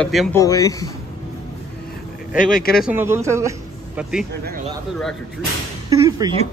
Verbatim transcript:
A tiempo, güey. Hey, güey, ¿quieres unos dulces, güey? Para ti. For you.